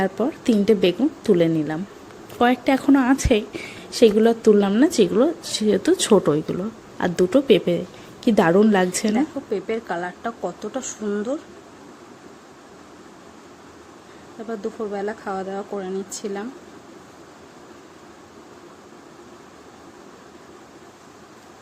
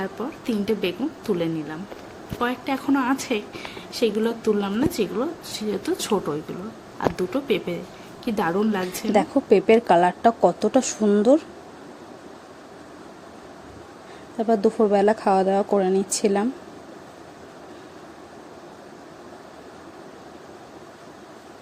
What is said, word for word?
তারপর তিনটে বেগুন তুলে নিলাম। কয়েকটা এখনও আছে, সেগুলো তুললাম না, যেগুলো যেহেতু ছোট ওইগুলো। আর দুটো পেঁপে, কি দারুণ লাগছে, দেখো পেঁপের কালারটা কতটা সুন্দর। তারপর দুপুরবেলা খাওয়া দাওয়া করে নিচ্ছিলাম।